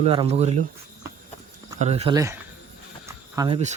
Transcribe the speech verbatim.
আৰম্ভ কৰিলোঁ আৰু এইফালে আমি পিছ